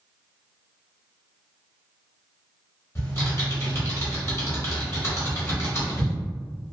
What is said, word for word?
(no speech)